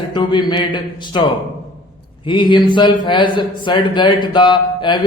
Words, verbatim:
to be made stop. He himself has said that the